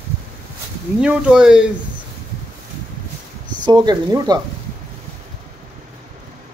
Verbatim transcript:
New toys, सो के भी नहीं उठा।